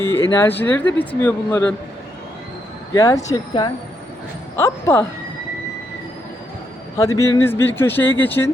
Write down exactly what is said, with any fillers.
Enerjileri de bitmiyor bunların. Gerçekten. Hoppa. Hadi biriniz bir köşeye geçin.